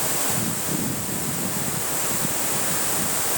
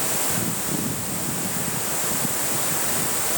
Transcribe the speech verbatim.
(no speech)